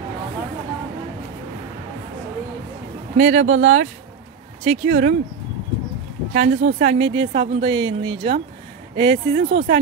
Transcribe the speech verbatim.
Merhabalar. Çekiyorum. Kendi sosyal medya hesabımda yayınlayacağım. Ee, sizin sosyal